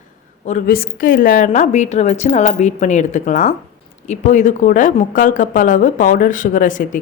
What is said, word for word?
ஒரு விஸ்க் இல்லைன்னா பீட்டரை வச்சு நல்லா பீட் பண்ணி எடுத்துக்கலாம். இப்போ இது கூட முக்கால் கப் அளவு பவுடர் சுகரை சேர்த்தி